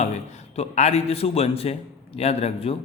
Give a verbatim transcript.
આવે તો આ રીતે શું બનશે યાદ રાખજો